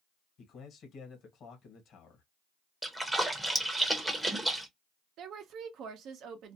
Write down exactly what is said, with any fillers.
He glanced again at the clock in the tower. There were three courses open